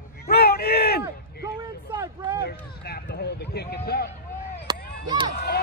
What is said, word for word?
Brown in! Go inside, Brown! There's the snap to hold the kick. It's up.